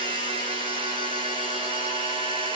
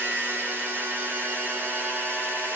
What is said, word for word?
(no speech)